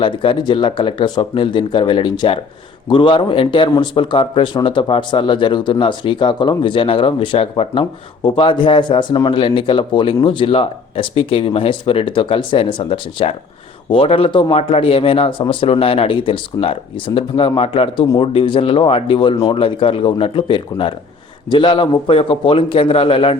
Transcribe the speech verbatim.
అధికారి జిల్లా కలెక్టర్ స్వప్నిల్ దినకర్ వెల్లడించారు. గురువారం ఎన్టీఆర్ మున్సిపల్ కార్పొరేషన్ ఉన్నత పాఠశాలలో జరుగుతున్న శ్రీకాకుళం, విజయనగరం, విశాఖపట్నం ఉపాధ్యాయ శాసనమండలి ఎన్నికల పోలింగ్ను జిల్లా ఎస్పీ కేవీ మహేశ్వర్ రెడ్డితో కలిసి ఆయన సందర్శించారు. ఓటర్లతో మాట్లాడి ఏమైనా సమస్యలు ఉన్నాయని అడిగి తెలుసుకున్నారు. ఈ సందర్భంగా మాట్లాడుతూ మూడు డివిజన్లలో ఆర్డీఓలు నోడల్ అధికారులుగా ఉన్నట్లు పేర్కొన్నారు. జిల్లాలో ముప్పై ఒక్క పోలింగ్ కేంద్రాల్లో ఎలాంటి